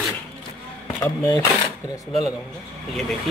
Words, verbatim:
अब मैं क्रेसुला लगाऊंगा, तो ये देखिए